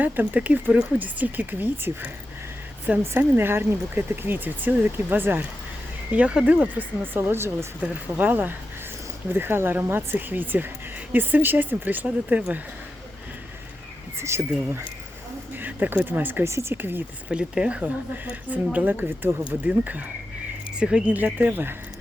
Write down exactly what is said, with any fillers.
Там такий в переході стільки квітів. Там самі найгарні букети квітів, цілий такий базар. І я ходила, просто насолоджувалась, фотографувала, вдихала аромат цих квітів. І з цим щастям прийшла до тебе. Це чудово. Так от, Маська, усі ці квіти з політеху, це недалеко від того будинку. Сьогодні для тебе.